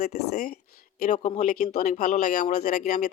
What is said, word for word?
যাইতেছে। এরকম হলে কিন্তু অনেক ভালো লাগে। আমরা যারা গ্রামে